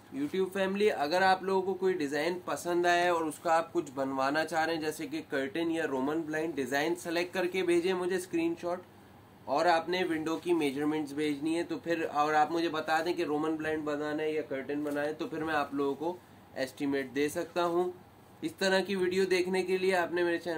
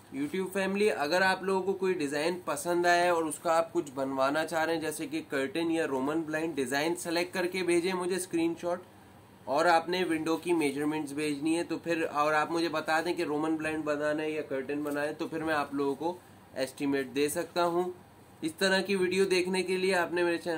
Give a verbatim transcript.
YouTube family, अगर आप लोगों को कोई डिजाइन पसंद आया और उसका आप कुछ बनवाना चाह रहे हैं, जैसे कि कर्टन या रोमन ब्लाइंड, डिजाइन सेलेक्ट करके भेजें मुझे स्क्रीनशॉट, और आपने विंडो की मेजरमेंट्स भेजनी है तो फिर, और आप मुझे बता दें कि रोमन ब्लाइंड बनाना है या कर्टन बनाना है, तो फिर मैं आप लोगों को एस्टीमेट दे सकता हूँ। इस तरह की वीडियो देखने के लिए आपने मेरे चैनल